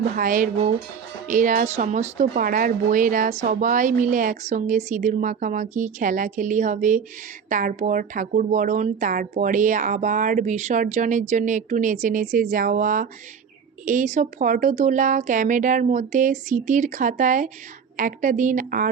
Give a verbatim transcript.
ভাইয়ের বউ এরা সমস্ত পাড়ার বউয়েরা সবাই মিলে একসঙ্গে সিঁদুর মাখামাখি খেলাখেলি হবে। তারপর ঠাকুর বরণ, তারপরে আবার বিসর্জনের জন্য একটু নেচে নেচে যাওয়া, এইসব ফটো তোলা ক্যামেরার মধ্যে স্মৃতির খাতায় একটা দিন আর